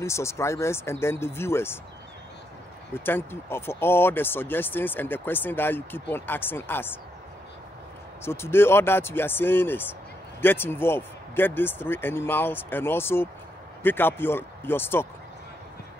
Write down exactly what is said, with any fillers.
subscribers and then the viewers. We thank you for all the suggestions and the questions that you keep on asking us. So today all that we are saying is get involved, get these three animals and also pick up your, your stock.